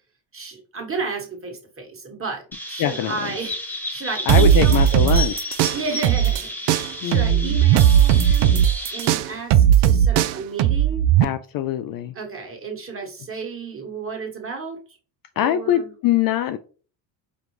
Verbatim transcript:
Sh I'm gonna ask him face to face, but should Definitely. I should I I would take him email out to lunch. Yeah. Should I Mhm. email him and ask to set up a meeting? Absolutely. Okay, and should I say what it's about? I would Or not